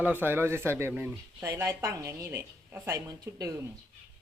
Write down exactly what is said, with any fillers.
เราใส่เราจะใส่แบบไหนนี่ใส่ลายตั้งอย่างนี้เลยก็ใส่เหมือนชุดเดิม